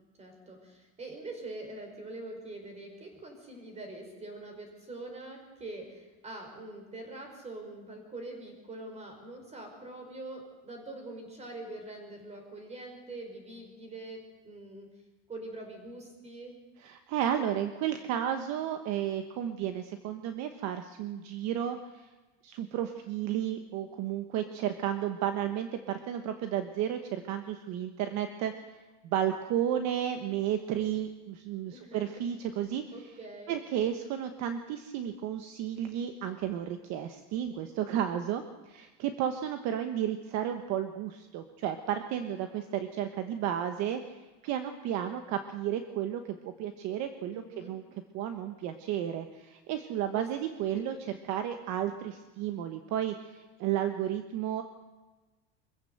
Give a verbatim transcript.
Certo. E invece, ehm, ti volevo chiedere che consigli daresti a una persona che ha un terrazzo, un balcone piccolo, ma non sa proprio da dove cominciare per renderlo accogliente, vivibile, mhmm, con i propri gusti? Eh, allora in quel caso, ehm, conviene secondo me farsi un giro su profili o comunque cercando banalmente partendo proprio da zero e cercando su internet balcone, metri, s superficie, così, Okay. perché escono tantissimi consigli, anche non richiesti in questo caso, che possono però indirizzare un po' il gusto. Cioè, partendo da questa ricerca di base, piano piano capire quello che può piacere e quello che Mh-mh. non che può non piacere e sulla base di quello cercare altri stimoli. Poi l'algoritmo